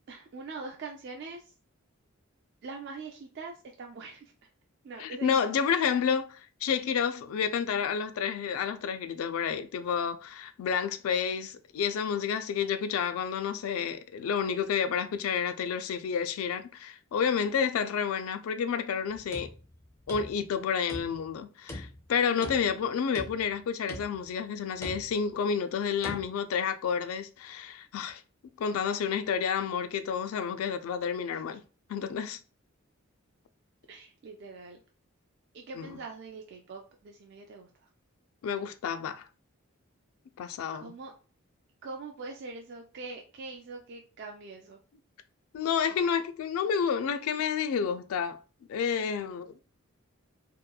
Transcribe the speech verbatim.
una o dos canciones, las más viejitas, están buenas. No, no, yo por ejemplo, Shake It Off, voy a cantar a los tres, a los tres gritos por ahí, tipo Blank Space y esa música así que yo escuchaba cuando, no sé, lo único que había para escuchar era Taylor Swift y Ed Sheeran. Obviamente están re buenas porque marcaron así un hito por ahí en el mundo. Pero no, te voy a, no me voy a poner a escuchar esas músicas que son así de cinco minutos de los mismos tres acordes, ay, contándose una historia de amor que todos sabemos que va a terminar mal, ¿entendés? Literal. ¿Y qué mm. pensás del K-pop? Decime que te gusta. Me gustaba. Pasado. ¿Cómo, cómo puede ser eso? ¿Qué, qué hizo que cambie eso? No, es que no es que no me no es que me disgusta. Eh,